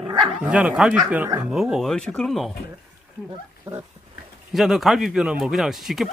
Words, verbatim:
이제는 갈비뼈는 뭐고 왜 시끄럽노? 이제 너 갈비뼈는 뭐 그냥 쉽게